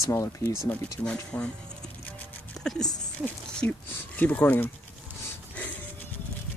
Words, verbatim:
Smaller piece, it might be too much for him. That is so cute. Keep recording him.